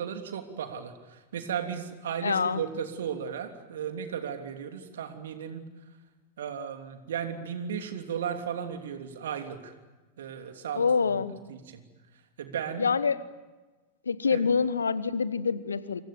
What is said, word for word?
çok pahalı. Mesela biz aile ya. sigortası olarak e, ne kadar veriyoruz? Tahminim e, yani bin beş yüz dolar falan ödüyoruz aylık e, sağlık sigortası için. E, ben yani peki evet. bunun haricinde bir de mesela